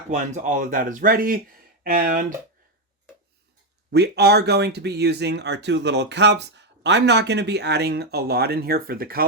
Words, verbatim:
once all of that is ready. And we are going to be using our two little cups. I'm not going to be adding a lot in here for the color.